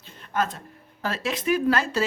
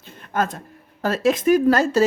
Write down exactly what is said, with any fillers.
আচ্ছা, তাহলে x three নাই, তাহলে